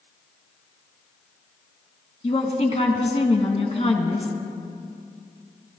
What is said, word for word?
You won't think I'm presuming on your kindness?"